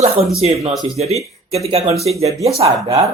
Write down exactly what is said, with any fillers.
itulah kondisi hipnosis. Jadi ketika kondisi jadi dia sadar,